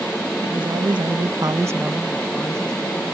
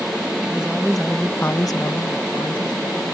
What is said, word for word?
There's always a little Polly's morning at five.